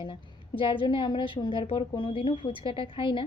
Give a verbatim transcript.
না, যার জন্য আমরা সন্ধ্যার পর কোনো দিনও ফুচকাটা খাই না।